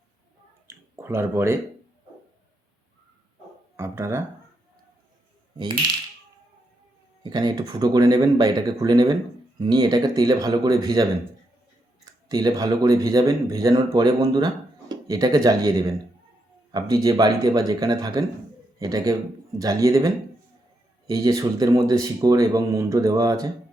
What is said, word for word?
খোলার পরে আপনারা এই এখানে একটু ফুটো করে নেবেন বা এটাকে খুলে নেবেন, নিয়ে এটাকে তেলে ভালো করে ভিজাবেন। তেলে ভালো করে ভিজাবেন। ভেজানোর পরে বন্ধুরা এটাকে জ্বালিয়ে দেবেন। আপনি যে বাড়িতে বা যেখানে থাকেন এটাকে জ্বালিয়ে দেবেন। এই যে সলতের মধ্যে শিকড় এবং মন্ত্র দেওয়া আছে